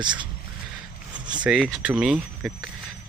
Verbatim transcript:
say to me, like,